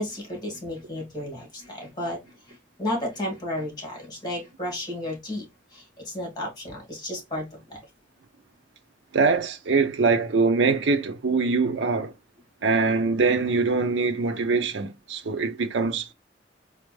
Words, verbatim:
The secret is making it your lifestyle, but not a temporary challenge like brushing your teeth. It's not optional, it's just part of life. That's it, like uh, make it who you are, and then you don't need motivation, so it becomes